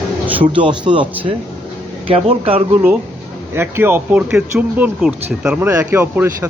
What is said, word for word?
সূর্য অস্ত যাচ্ছে, কেবল কারগুলো একে অপরকে চুম্বন করছে, তার মানে একে অপরের সাথে